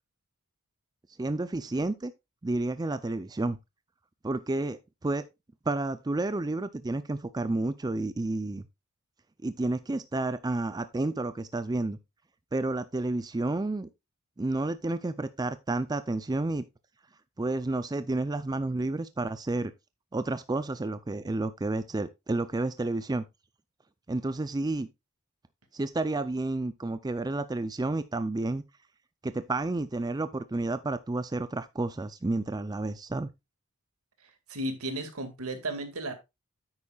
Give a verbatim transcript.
Siendo eficiente, diría que la televisión, porque pues para tú leer un libro te tienes que enfocar mucho y, y- y tienes que estar ah, atento a lo que estás viendo. Pero la televisión no le tienes que prestar tanta atención y pues no sé, tienes las manos libres para hacer otras cosas en lo que, en lo que ves, tel- en lo que ves televisión. Entonces sí, sí estaría bien como que ver la televisión y también que te paguen y tener la oportunidad para tú hacer otras cosas mientras la ves, ¿sabes? Sí, tienes completamente la